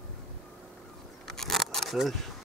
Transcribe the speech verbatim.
This.